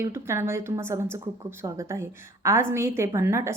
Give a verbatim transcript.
YouTube चॅनलमध्ये तुम्हा सर्वांचं खूप खूप स्वागत आहे। आज मी ते भन्नाट